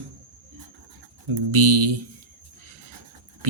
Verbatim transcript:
B,